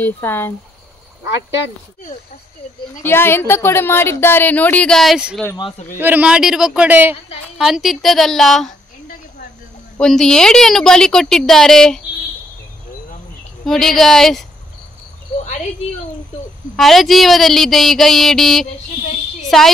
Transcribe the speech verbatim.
Fan ಯಾ ಎಂತ ಕೊಡೆ ಮಾಡಿದ್ದಾರೆ ನೋಡಿ ಗಾಯ್ಸ್, ಇವರು ಮಾಡಿರುವ ಕೊಡೆ ಅಂತಿದ್ದದಲ್ಲ, ಒಂದು ಏಡಿಯನ್ನು ಬಲಿ ಕೊಟ್ಟಿದ್ದಾರೆ ನೋಡಿ ಗಾಯ್ಸ್. ಅರೆ ಜೀವದಲ್ಲಿ ಇದೆ ಈಗ ಏಡಿ ಸಾಯಿ